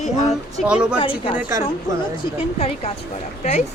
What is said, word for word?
All over চিকেনের কাজ করা, চিকেন কারি কাজ করা। প্রাইস